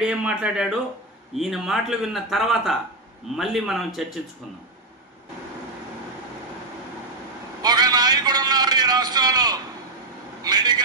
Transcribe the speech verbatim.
ఏం మాట్లాడాడో ఈయన మాటలు విన్న తర్వాత మళ్ళీ మనం చర్చించుకుందాం. ఒక నాయకుడు ఉన్నాడు ఈ రాష్ట్రంలో, మెడికల్